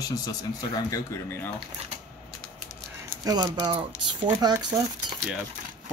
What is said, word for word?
Does Instagram Goku to me now? Got about four packs left? Yeah.